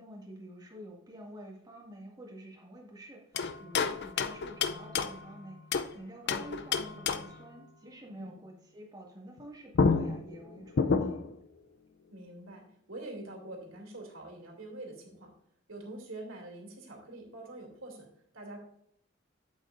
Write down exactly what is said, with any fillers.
问题，比如说有变味、发霉或者是肠胃不适，饮料里面是主要可以发霉，饮料高温下面会结酸，即使没有过期，保存的方式不对啊，也容易出问题。明白，我也遇到过饼干受潮、饮料变味的情况。有同学买了临期巧克力，包装有破损，大家